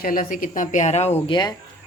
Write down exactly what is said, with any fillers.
माशाल्लाह से कितना प्यारा हो गया है।